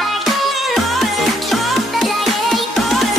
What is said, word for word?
(no speech)